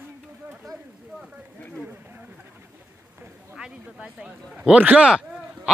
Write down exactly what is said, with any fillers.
علي ده طايح. وركا